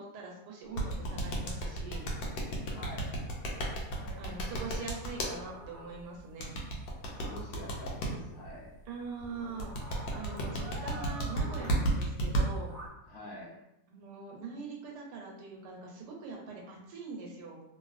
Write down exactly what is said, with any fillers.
思ったら少し温度も下がりますし、はい、あの過ごしやすいかなって思いますね。あの実家は名古屋なんですけど、はい。あの内陸だからというか、なんかすごくやっぱり暑いんですよ。